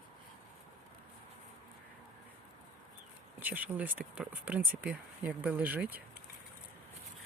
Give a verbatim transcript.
Чашолистик, в принципі, якби лежить.